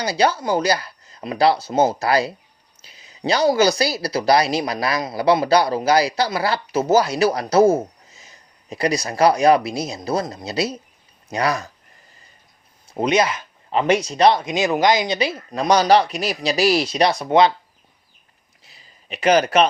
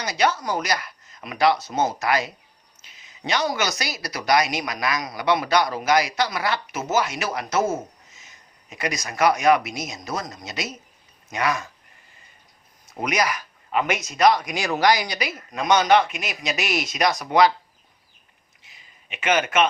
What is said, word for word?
Nga jo mau lia meda semua tai. Nyau gelsi de tu dai ni manang laba meda ronggai tak merap tu buah induk antu. Ika disangka ya bini handun namanya nya. Uliah ambil sida kini ronggai menjadi nama ndak kini menjadi sida sebuat. Ika dekat